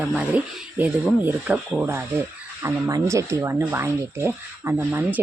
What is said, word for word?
இந்த மாதிரி எதுவும் இருக்கக்கூடாது. அந்த மண்சட்டி ஒன்று வாங்கிட்டு அந்த மண்சட்டி